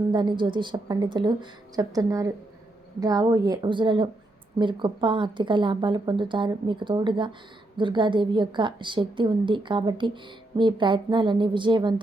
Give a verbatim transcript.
ఉందని జ్యోతిష పండితులు చెప్తున్నారు. రాబోయే రోజులలో మీరు గొప్ప ఆర్థిక లాభాలు పొందుతారు. మీకు తోడుగా దుర్గాదేవి యొక్క శక్తి ఉంది కాబట్టి మీ ప్రయత్నాలన్నీ విజయవంతం